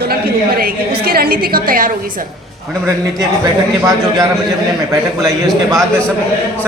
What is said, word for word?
आंदोलन की रूप रहेगी, उसकी रणनीति कब तैयार होगी सर? मैडम रणनीति अभी बैठक के बाद जो ग्यारह बजे हमने बैठक बुलाई है उसके बाद में सब